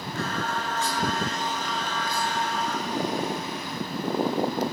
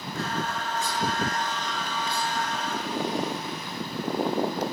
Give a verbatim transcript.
(no speech)